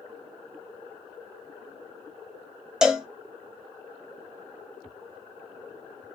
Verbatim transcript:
(no speech)